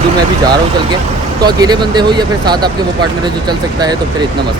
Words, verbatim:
तो मैं अभी जा रहा हूँ चल के। तो अकेले बंदे हो या फिर साथ आपके वो पार्टनर है जो चल सकता है तो फिर इतना मस्त